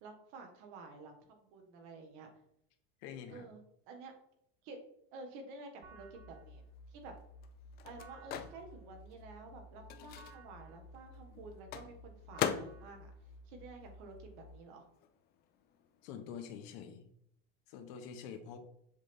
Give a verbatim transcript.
รับฝากถวายรับทำบุญอะไรอย่างเงี้ยเออเคยเห็นครับอันเนี้ยคิดเออคิดได้ไงกับธุรกิจแบบนี้ที่แบบอะไรว่าเออใกล้ถึงวันนี้แล้วแบบรับจ้างถวายรับจ้างทำบุญแล้วก็มีคนฝากเยอะมากอ่ะคิดได้ไงกับธุรกิจแบบนี้เหรอส่วนตัวเฉยๆส่วนตัวเฉยๆเพราะ